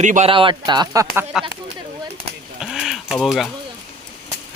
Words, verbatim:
तरी बरा वाटता बघा